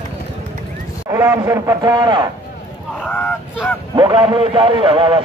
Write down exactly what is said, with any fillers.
गुलाम सिंह पठान मुकाबले जारी है।